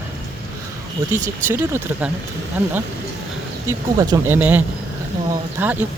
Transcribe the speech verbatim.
어디지? 저리로 들어가는 않나? 입구가 좀 애매해. 어, 다 입,